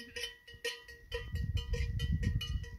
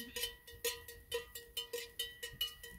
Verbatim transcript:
(no speech)